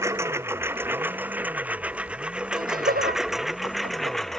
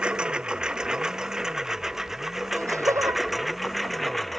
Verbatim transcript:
(no speech)